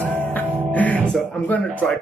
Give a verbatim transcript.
So I'm going to try